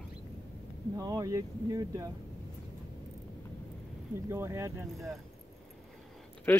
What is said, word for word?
No, you, you'd, uh, you'd go ahead and uh, fish.